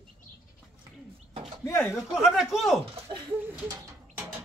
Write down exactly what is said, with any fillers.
Mira, ¡coja Draco!